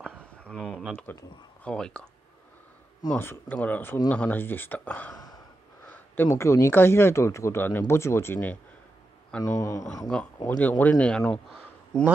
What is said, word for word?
あのなんとかハワイか。まあだからそんな話でした。でも今日にかい開いとるってことはね、ぼちぼちね、あのが俺俺ねあの